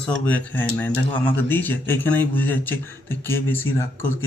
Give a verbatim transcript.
সব এক হয় নাই। দেখো আমাকে দিয়েছে এইখানেই বুঝে যাচ্ছে কে বেশি রাক্ষস।